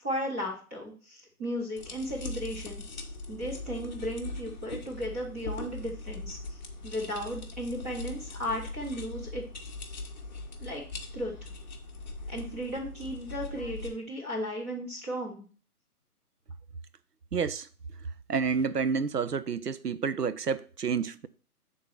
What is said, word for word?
for a laughter, music, and celebration. These things bring people together beyond the difference. Without independence, art can lose its like truth, and freedom keep the creativity alive and strong. Yes, and independence also teaches people to accept change